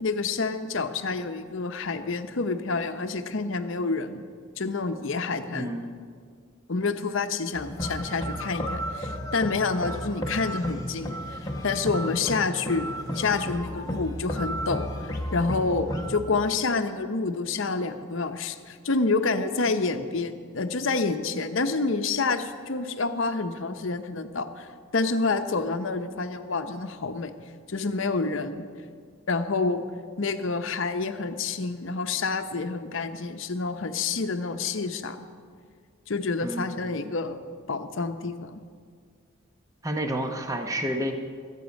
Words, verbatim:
那个山脚下有一个海边，特别漂亮，而且看起来没有人，就那种野海滩。我们就突发奇想，想下去看一看，但没想到就是你看着很近，但是我们下去下去那个路就很陡，然后就光下那个路都下了两个多小时，就你就感觉在眼边，呃，就在眼前，但是你下去就是要花很长时间才能到。但是后来走到那儿就发现，哇，真的好美，就是没有人。然后那个海也很清，然后沙子也很干净，是那种很细的那种细沙，就觉得发现了一个宝藏地方。它那种海是那